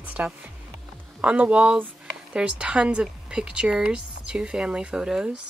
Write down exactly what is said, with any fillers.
stuff. On the walls, there's tons of pictures, two family photos.